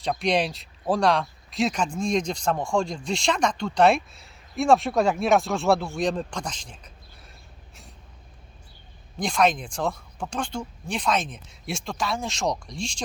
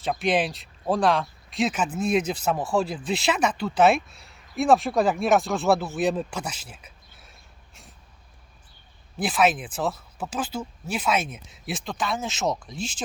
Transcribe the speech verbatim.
dwadzieścia pięć. Ona kilka dni jedzie w samochodzie, wysiada tutaj i na przykład jak nieraz rozładowujemy, pada śnieg. Nie fajnie, co? Po prostu nie fajnie. Jest totalny szok. Liście